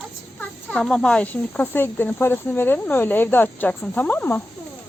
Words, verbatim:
Tamam, hayır, şimdi kasaya gidelim, parasını verelim, öyle evde açacaksın, tamam mı?